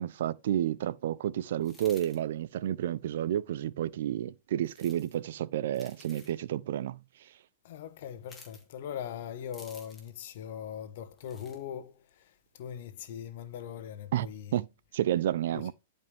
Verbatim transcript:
Infatti, tra poco ti saluto e vado a iniziare il primo episodio, così poi ti, ti riscrivo e ti faccio sapere se mi è piaciuto oppure no. Eh, ok, perfetto. Allora io inizio Doctor Who, tu inizi Mandalorian e poi, Ci poi ci, riaggiorniamo.